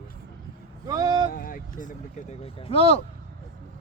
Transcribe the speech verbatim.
Good. Ah, I can't look at it. Go.